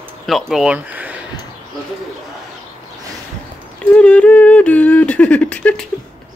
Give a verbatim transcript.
Not gone.